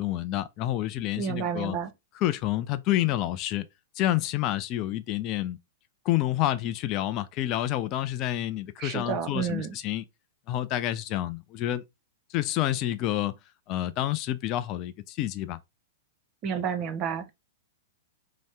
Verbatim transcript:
论文的，然后我就去联系明那个白明白。课程它对应的老师，这样起码是有一点点共同话题去聊嘛，可以聊一下我当时在你的课是的，上做了什么事嗯。情，然后大概是这样的。我觉得这算是一个，呃，当时比较好的一个契机吧。明白明白。